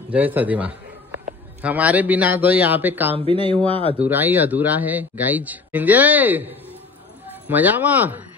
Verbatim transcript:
जय सदी माँ। हमारे बिना तो यहाँ पे काम भी नहीं हुआ, अधूरा ही अधूरा है गाइज। मजा माँ